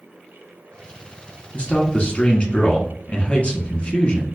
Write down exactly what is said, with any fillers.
To stop the strange girl and hide some confusion,